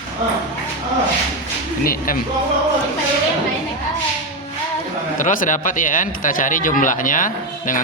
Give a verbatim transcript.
Ini M. Terus dapat I N, kita cari jumlahnya dengan